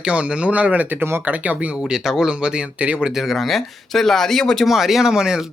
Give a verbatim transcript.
இந்த நூறு நாள் வேலை திட்டமோ கிடைக்கும் அப்படிங்கக்கூடிய தகவல் வந்து பார்த்தீங்கன்னா தெரியப்படுத்தியிருக்கிறாங்க. ஸோ இதில் அதிகபட்சமாக ஹரியானா மாநில